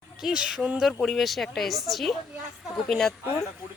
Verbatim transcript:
কি সুন্দর পরিবেশে একটা এসছি গোপীনাথপুর।